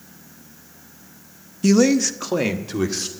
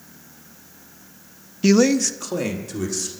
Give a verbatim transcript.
He lays claim to explain